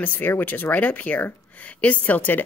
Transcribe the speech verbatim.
atmosphere, which is right up here, is tilted